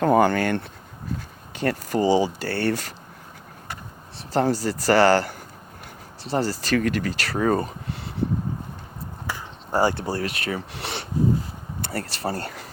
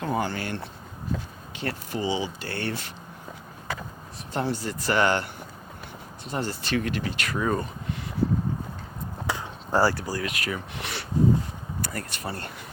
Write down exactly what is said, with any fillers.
Come on, man. Can't fool old Dave. Sometimes it's, uh, sometimes it's too good to be true. I like to believe it's true. I think it's funny.